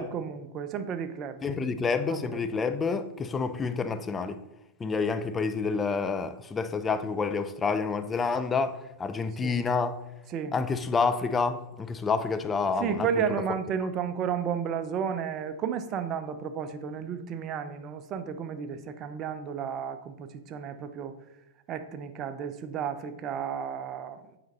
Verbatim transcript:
Comunque, sempre di club. Sempre di club, sempre di club, che sono più internazionali. Quindi hai anche i paesi del sud-est asiatico, quali Australia, Nuova Zelanda, Argentina, sì. anche Sudafrica. Anche Sudafrica ce l'ha. Sì, quelli hanno mantenuto ancora un buon blasone. Come sta andando a proposito negli ultimi anni, nonostante, come dire, stia cambiando la composizione proprio etnica del Sudafrica?